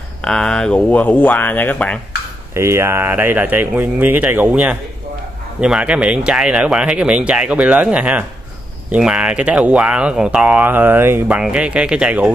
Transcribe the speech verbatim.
à, rượu hữu hoa nha các bạn. Thì à, đây là chai nguyên nguyên cái chai rượu nha, nhưng mà cái miệng chai này các bạn thấy cái miệng chai có bị lớn nè ha, nhưng mà cái trái hữu hoa nó còn to hơn bằng cái cái cái chai rượu.